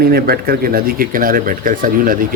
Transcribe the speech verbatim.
ने बैठ कर के नदी के किनारे बैठ कर सरयू नदी के